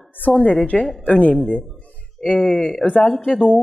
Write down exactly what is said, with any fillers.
son derece önemli. Ee, özellikle doğu